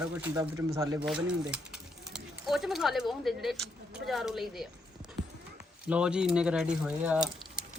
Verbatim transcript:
ਕੁਝ ਹੁੰਦਾ ਵਿੱਚ ਮਸਾਲੇ ਬਹੁਤ ਨਹੀਂ ਹੁੰਦੇ ਉਹ ਚ ਮਸਾਲੇ ਬਹੁਤ ਹੁੰਦੇ ਜਿਹੜੇ ਬਾਜ਼ਾਰੋਂ ਲਈਦੇ ਆ ਲਓ ਜੀ ਇੰਨੇ ਕ ਰੈਡੀ ਹੋਏ ਆ